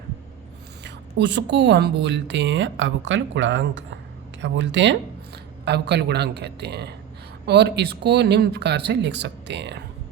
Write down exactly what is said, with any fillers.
उसको हम बोलते हैं अवकल गुणांक। क्या बोलते हैं? अवकल गुणांक कहते हैं। और इसको निम्न प्रकार से लिख सकते हैं।